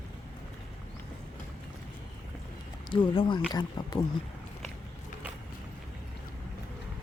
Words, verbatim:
อยู่ระหว่างการปรับปรุง